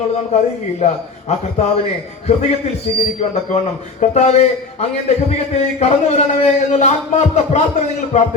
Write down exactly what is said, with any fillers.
നമുക്ക് അറിയുകയില്ല. ആ കർത്താവിനെ ഹൃദയത്തിൽ സ്വീകരിക്കുവാൻ തക്കവണ്ണം കർത്താവെ അങ്ങയുടെ ഹൃദയത്തിൽ കടന്നു വരണമേ എന്നുള്ള ആത്മാർത്ഥ പ്രാർത്ഥന നിങ്ങൾ പ്രാർത്ഥിക്കും.